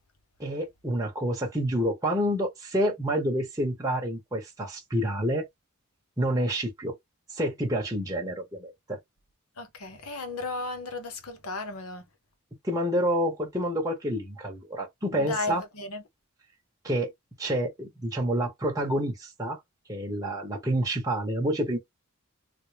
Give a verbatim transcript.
È una cosa, ti giuro, quando, se mai dovessi entrare in questa spirale, non esci più. Se ti piace il genere, ovviamente. Ok, e andrò, andrò ad ascoltarmelo. Ti manderò, ti mando qualche link allora. Tu Dai, va pensa bene. che c'è, diciamo, la protagonista, che è la, la principale, la voce principale